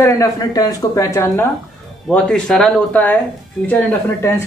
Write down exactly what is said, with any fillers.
Indefinite tense को पहचानना बहुत ही सरल होता है। Future indefinite tense